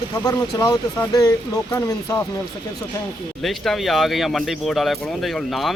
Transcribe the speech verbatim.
ਖਬਰ ਨੂੰ ਚਲਾਓ ਤੇ ਸਾਡੇ ਲੋਕਾਂ ਨੂੰ ਇਨਸਾਫ ਮਿਲ ਸਕੇ। So thank you. ਲਿਸਟਾਂ ਵੀ ਆ ਗਈਆਂ ਮੰਡੀ ਬੋਰਡ ਵਾਲਿਆਂ ਕੋਲ, ਉਹਦੇ ਕੋਲ ਨਾਮ